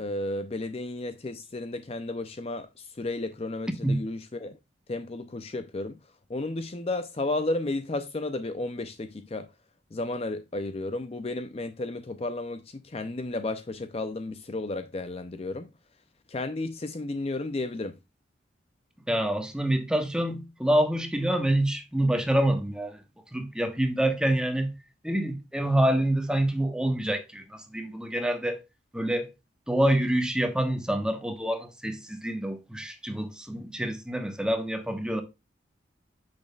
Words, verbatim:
Ee, belediyenin yine tesislerinde kendi başıma süreyle kronometrede yürüyüş ve tempolu koşu yapıyorum. Onun dışında sabahları meditasyona da bir on beş dakika zaman ar- ayırıyorum. Bu benim mentalimi toparlamak için kendimle baş başa kaldığım bir süre olarak değerlendiriyorum. Kendi iç sesimi dinliyorum diyebilirim. Ya aslında meditasyon kulağa hoş geliyor ama ben hiç bunu başaramadım yani. Oturup yapayım derken yani ne bileyim ev halinde sanki bu olmayacak gibi. Nasıl diyeyim bunu genelde böyle doğa yürüyüşü yapan insanlar o doğanın sessizliğinde o kuş cıvıltısının içerisinde mesela bunu yapabiliyorlar.